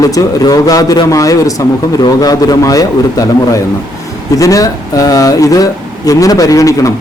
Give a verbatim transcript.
വെച്ച് രോഗാതുരമായ ഒരു സമൂഹം, രോഗാതുരമായ ഒരു തലമുറ എന്ന്. ഇതിന് ഇത് എങ്ങനെ പരിഗണിക്കണം?